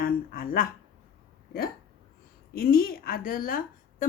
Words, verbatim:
Allah. Ya. Ini adalah